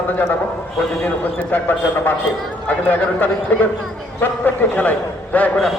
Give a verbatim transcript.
জানাবো প্রতিদিন উপস্থিত থাকবার জন্য মাঠে আগামী এগারো তারিখ থেকে প্রত্যেকটি খেলায় দয়া করে